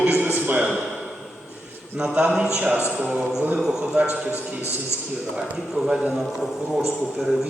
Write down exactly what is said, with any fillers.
Бізнесмен. На даний час по Великоходачківській сільській раді проведено прокурорську перевірку